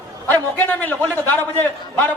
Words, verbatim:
अरे मौके ना मिल बोले तो ग्यारह बजे बारह